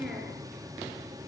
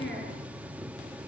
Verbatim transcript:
Here.